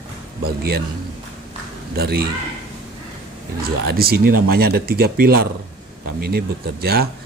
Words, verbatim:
bagian dari ini juga. Di sini namanya ada tiga pilar. Kami ini bekerja